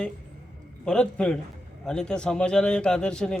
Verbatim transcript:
परतफेड आणि त्या समाजाला एक आदर्श